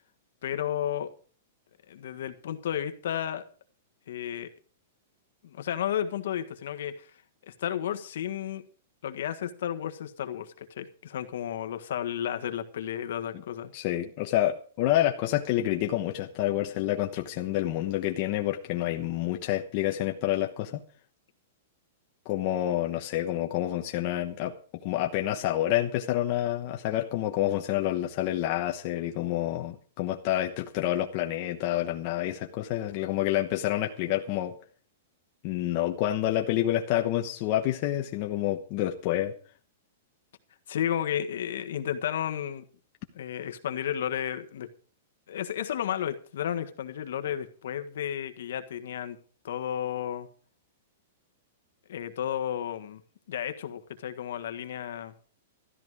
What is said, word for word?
pero eh, desde el punto de vista, eh, o sea, no desde el punto de vista, sino que Star Wars sin lo que hace Star Wars es Star Wars, ¿cachai? Que son como los sables láser, las peleas y todas esas cosas. Sí, o sea, una de las cosas que le critico mucho a Star Wars es la construcción del mundo que tiene porque no hay muchas explicaciones para las cosas. Como, no sé, como cómo funcionan, a- como apenas ahora empezaron a, a sacar como cómo funcionan los, las sales láser y cómo, cómo está estructurados los planetas o las naves y esas cosas, y como que la empezaron a explicar como no cuando la película estaba como en su ápice, sino como después. Sí, como que eh, intentaron eh, expandir el lore. De... es- eso es lo malo, intentaron expandir el lore después de que ya tenían todo, eh, todo ya hecho, pues, ¿cachai? Como la línea.